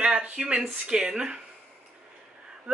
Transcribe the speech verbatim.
at human skin.